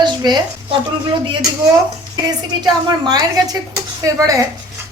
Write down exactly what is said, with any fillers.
আসবে পটলগুলো দিয়ে দিব। রেসিপিটা আমার মায়ের কাছে খুব ফেভারিট,